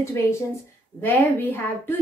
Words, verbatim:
situations where we have to